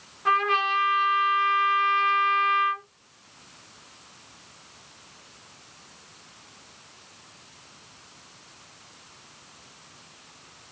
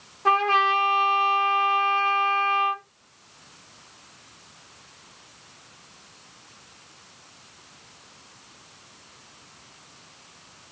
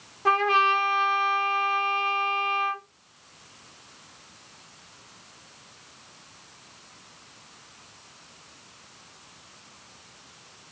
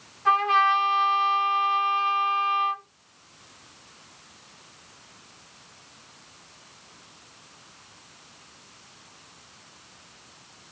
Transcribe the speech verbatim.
(no speech)